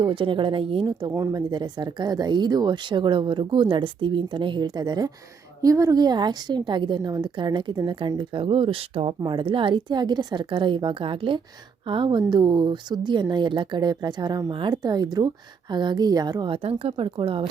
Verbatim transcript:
ಯೋಜನೆಗಳನ್ನು ಏನು ತೊಗೊಂಡು ಬಂದಿದ್ದಾರೆ ಸರ್ಕಾರ, ಅದು ಐದು ವರ್ಷಗಳವರೆಗೂ ನಡೆಸ್ತೀವಿ ಅಂತಲೇ ಹೇಳ್ತಾ ಇದ್ದಾರೆ. ಇವರಿಗೆ ಆಕ್ಸಿಡೆಂಟ್ ಆಗಿದೆ ಅನ್ನೋ ಒಂದು ಕಾರಣಕ್ಕೆ ಇದನ್ನು ಖಂಡಿತವಾಗ್ಲೂ ಅವರು ಸ್ಟಾಪ್ ಮಾಡೋದಿಲ್ಲ. ಆ ರೀತಿ ಆಗಿರೋ ಸರ್ಕಾರ ಇವಾಗಲೇ ಆ ಒಂದು ಸುದ್ದಿಯನ್ನು ಎಲ್ಲ ಕಡೆ ಪ್ರಚಾರ ಮಾಡ್ತಾ ಇದ್ರು. ಹಾಗಾಗಿ ಯಾರೂ ಆತಂಕ ಪಡ್ಕೊಳ್ಳೋ